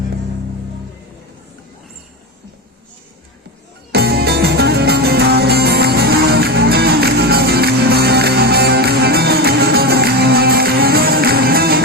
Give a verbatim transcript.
(no speech)